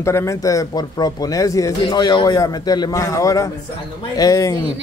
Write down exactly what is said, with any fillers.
Simplemente por proponerse y decir, no, yo voy a meterle más ahora en...